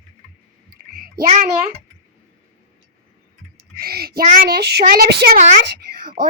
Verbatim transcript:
Yani yani şöyle bir şey var. O